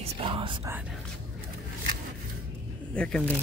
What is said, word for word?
these balls, but they're convenient.